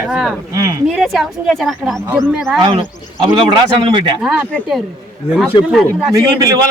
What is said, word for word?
మీరే శాంక్షన్ చేశారు అక్కడ జిమ్ మీద పెట్టారు.